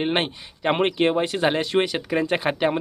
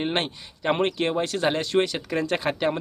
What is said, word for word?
नाही, त्यामुळे केवायसी झाल्याशिवाय शेतकऱ्यांच्या खात्यामध्ये